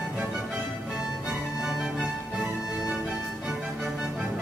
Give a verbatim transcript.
(no speech)